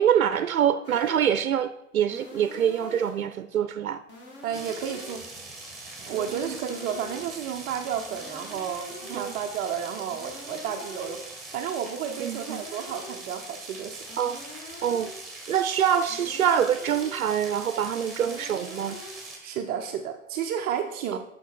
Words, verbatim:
那馒头馒头也是用也是也可以用这种面粉做出来？嗯，也可以做，我觉得是可以做，反正就是用发酵粉，然后它发酵了，然后我我大致揉揉，反正我不会追求它有多好看，只要好吃就行。哦哦，那需要是需要有个蒸盘，然后把它们蒸熟吗？是的，是的，其实还挺